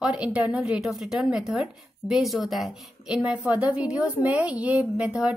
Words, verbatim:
और internal rate of return method based होता है। इन माय फर्दर वीडियोस में ये मेथड